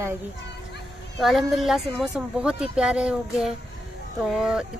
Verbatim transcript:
आएगी। तो अल्हम्दुलिल्लाह से मौसम बहुत ही प्यारे हो गए। तो